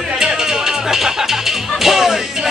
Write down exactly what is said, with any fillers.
Poison!